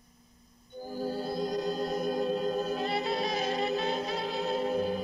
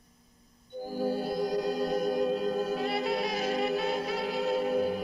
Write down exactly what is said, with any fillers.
(no speech)